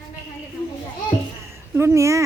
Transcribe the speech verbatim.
รุ่นเนี้ย